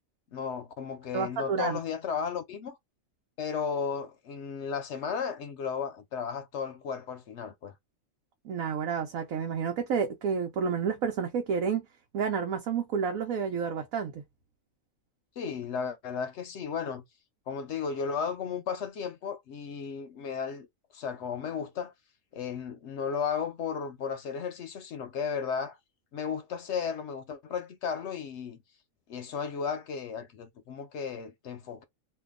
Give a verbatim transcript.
No, como Te que vas no todos los saturando. días trabajas lo mismo, pero en la semana engloba, trabajas todo el cuerpo al final, pues. Naguará, o sea, que me imagino que, te, que por lo menos las personas que quieren ganar masa muscular los debe ayudar bastante. Sí, la verdad es que sí. Bueno, como te digo, yo lo hago como un pasatiempo y me da, el- o sea, como me gusta, eh, no lo hago por, por hacer ejercicio, sino que de verdad me gusta hacerlo, me gusta practicarlo y, y eso ayuda a que, a que tú como que te enfoques